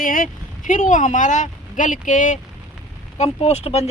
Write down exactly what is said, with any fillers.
हैं, फिर वो हमारा गल के कंपोस्ट बन